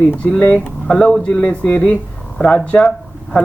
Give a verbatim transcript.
ಜಿಲ್ಲೆ ಹಲವು ಜಿಲ್ಲೆ ಸೇರಿ ರಾಜ್ಯ